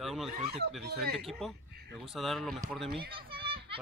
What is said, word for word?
cada uno diferente, de diferente equipo. Me gusta dar lo mejor de mí.